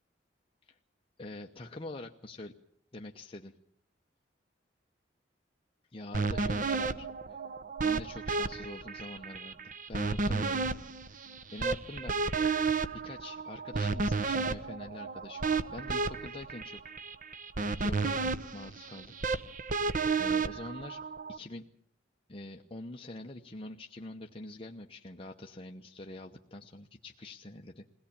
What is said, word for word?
Ee, takım olarak mı söyle demek istedin? Ya arada şöyle var. Ben de çok şanssız olduğum zamanlar vardı. Ben de hatırlıyorum. Benim aklımda birkaç arkadaşım var. Fenerli arkadaşım. Ben de ilkokuldayken çok çok maruz kaldım. Ee, o zamanlar iki bin onlu seneler, iki bin on üç iki bin on dört henüz gelmemişken, Galatasaray'ın üst sırayı aldıktan sonraki çıkış seneleri.